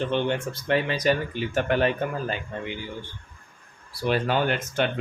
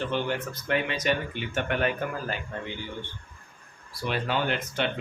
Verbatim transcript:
Don't forget to subscribe my channel, click the bell icon and like my videos. So as now let's start.